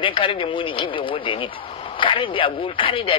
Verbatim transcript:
They carry the money, give them what they need. Carry their gold, carry their